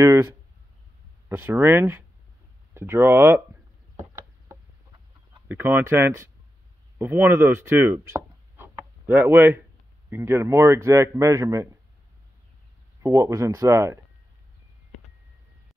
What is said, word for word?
Use a syringe to draw up the contents of one of those tubes. That way you can get a more exact measurement for what was inside.